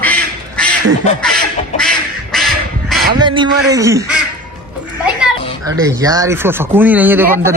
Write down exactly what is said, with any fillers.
हमें नहीं मरेगी। अरे यार इसको सुकून ही नहीं है देखो अंदर।